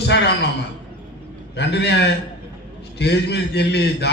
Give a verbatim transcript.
sir అన్నామా వెంటనే stage మీదకి వెళ్ళి